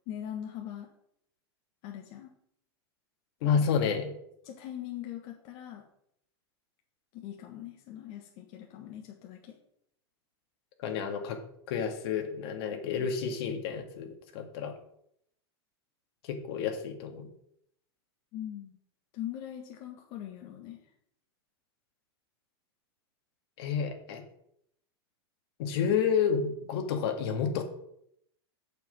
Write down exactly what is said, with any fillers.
値段の幅あるじゃん。まあそうね。じゃあタイミングよかったらいいかもね。その安くいけるかもね、ちょっとだけ。とかね、あの、格安、な、なんだっけ、エルシーシー みたいなやつ使ったら結構安いと思う。うん。どんぐらい時間かかるんやろうね。えー、え、じゅうごとか、いや、もっと